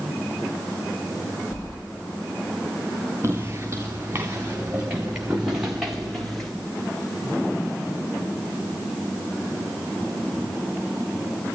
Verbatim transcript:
(no speech)